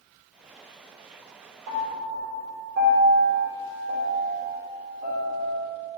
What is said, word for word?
(no speech)